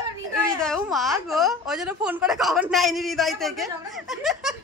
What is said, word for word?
হৃদয় ও মা গো ওই জন্য ফোন করে খবর নেয়নি হৃদয় থেকে।